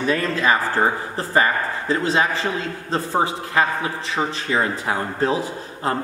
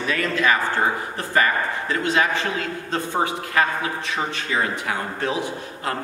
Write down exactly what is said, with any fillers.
named after the fact that it was actually the first Catholic church here in town, built um,